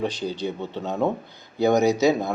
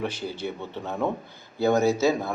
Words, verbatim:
Share చేయబోతున్నాను. ఎవరైతే నా